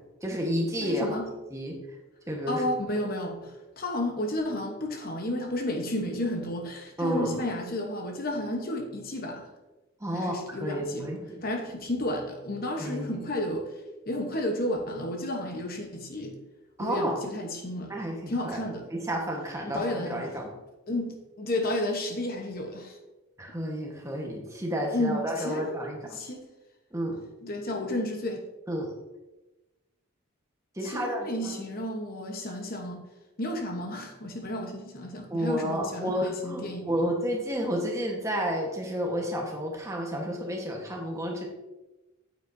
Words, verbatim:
就是一季好几什么？集？就比如说，哦，没有没有，它好像我记得好像不长，因为它不是美剧，美剧很多。它就是西班嗯，牙剧的话，我记得好像就一季吧，还哦，是有可以两季，可以，反正挺短的。我们当时很嗯，快就也很快就追完了，我记得好像也就十几集，我有点记不哦，太清了，那还挺挺好看快的，可以的。下饭看，到时候导演的，找一找。嗯，对，导演的实力还是有的。可以可以，期待期待，我嗯，到时候我其他找一找。其嗯对叫无证之罪。嗯，其其他的他类型让我想想，你有啥吗？我先让我先想想，你还有什么你喜欢看的类我型的电影吗？我我最近我最近在就是我小时候看，我小时候特别喜欢看《暮光之》，